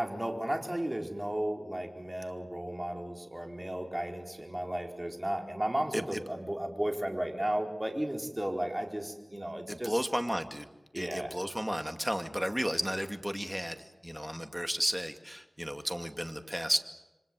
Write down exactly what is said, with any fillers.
have no when I tell you there's no, like, male role models or male guidance in my life, there's not, and my mom's It with it a a bo a boyfriend right now, but even still, like, I just you know, it's it just blows my mind, dude. It it yeah. blows my mind, I'm telling you, but I realize not everybody had, you know, I'm embarrassed to say, you know, it's only been in the past